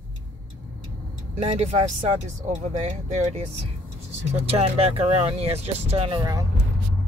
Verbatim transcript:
ninety-five South is over there. There it is. So turn back around. Yes, just turn around.